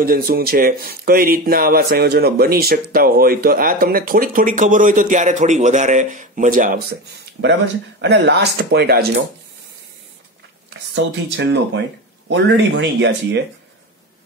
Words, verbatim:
સંયોજન શું છે, કઈ રીતના આવા સંયોજનો બની શકતા હોય, તો આ તમને થોડીક થોડીક ખબર હોય તો ત્યારે થોડીક વધારે મજા આવશે, બરાબર છે. અને લાસ્ટ પોઈન્ટ આજનો સૌથી છેલ્લો પોઈન્ટ, ઓલરેડી ભણી ગયા છીએ